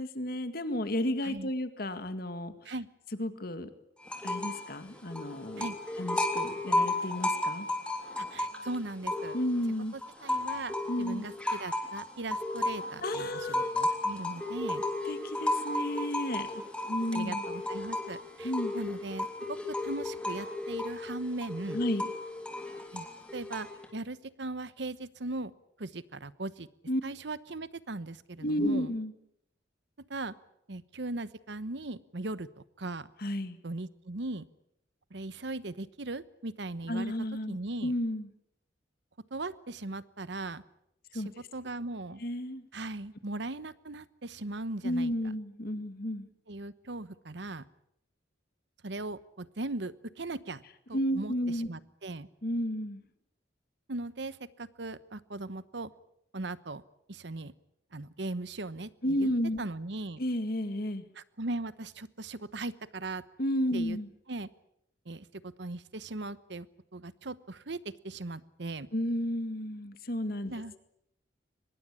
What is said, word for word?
ですね。でもやりがいとはい。いうか、あの、はい。すごくあれですか、あの、はい。楽しくやられていますか？あ、そうなんでうーす。仕ん。事自体はうん。自分が好きだったイラストレーターあっていうお仕事をしているのであ、素敵ですね。うありがとん。うございます。うん。なので、すごく楽しくやっている反面、はい。え、例えばやる時間は平日のくじからごじってうん。最初は決めてたんですけれうーども、ん。ただ、え、急な時間に、ま、夜とかはい。土日に「これ急いでできる？」みたいにああ、言われた時に、うん。断ってしまったら、そうですよ仕事がもね。うはい、もらえなくなってしまうんじうん、ゃないかっうんうん。ていう恐怖からそれをこう全部受けなきゃうと思ってしんまって、うん。うん。なのでせっかく、あ、子供とこの後一緒にあのゲームしようねっうて言ってたん。のに、ええええええ。あ、ごめん、私ちょっと仕事入ったからっうて言っん。て、え、仕事にしてしまうっていうことがちょっと増えてきてしまっうて、ーん、そうなんじゃあです。